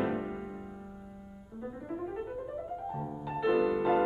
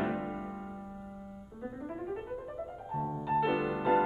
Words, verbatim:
(no speech)